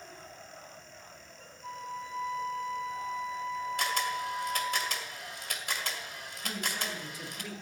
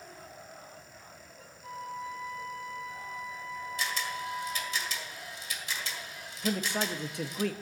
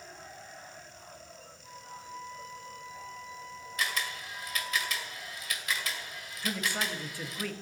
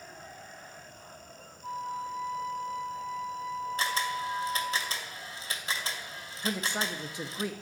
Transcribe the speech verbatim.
I'm excited. It's a great